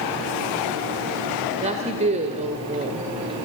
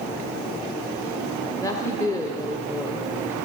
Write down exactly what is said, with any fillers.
That's good, little boy.